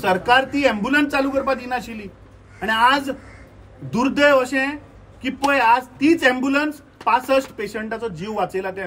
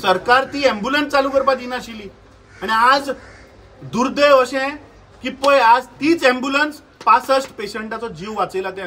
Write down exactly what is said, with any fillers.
सरकार ती एम्ब्युलन्स चालू करपाक दिनाशिल्ली आनी आज दुर्दैव अशें की पळय आज तीच एम्ब्युलन्स पासष्ट पेशंटाचो जीव वाचयला.